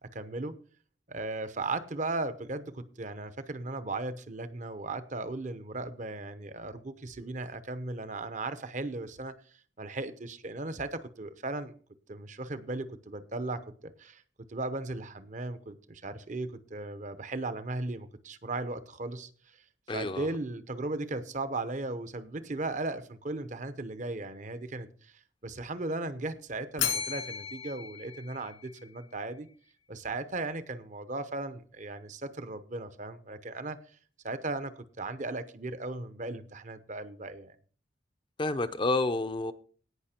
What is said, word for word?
أكمّله. آآ فقعدت بقى بجد كنت يعني أنا فاكر إن أنا باعيّط في اللجنة، وقعدت أقول للمراقبة يعني أرجوكِ سيبيني أكمّل، أنا أنا عارف أحِل بس أنا ما لحقتش، لإن أنا ساعتها كنت فعلًا كنت مش واخد بالي، كنت باتدلّع، كنت كنت بقى بانزل الحمّام، كنت مش عارف إيه، كنت ب باحِل على مهلي، ما كنتش مراعي الوقت خالص. فقد أيوه إيه آه. التجربة دي كانت صعبة عليّا، وسببت لي بقى قَلَق في كل الامتحانات اللي جاية، يعني هي دي كانت بس الحمد لله أنا نجحت ساعتها لمّا طلعت النتيجة، ولقيت إن أنا عدّيت في المادة عادي. بس ساعتها يعني كان الموضوع فعلًا يعني ساتر ربنا فاهم، لكن أنا ساعتها أنا كنت عندي قَلَق كبير أوي من باقي الامتحانات بقى الباقية يعني. فاهمك آه، و